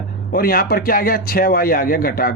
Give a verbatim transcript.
और यहाँ पर क्या आ गया, छः वाई आ गया घटा